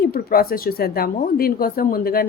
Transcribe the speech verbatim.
ఇప్పుడు ప్రాసెస్ చూసేద్దాము. దీనికోసం ముందుగా